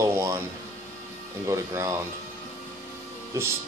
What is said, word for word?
one and go to ground. Just